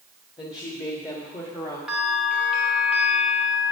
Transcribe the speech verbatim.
Then she bade them put her on